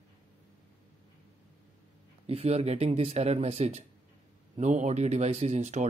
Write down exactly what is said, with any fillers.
If you are getting this error message, no audio device is installed,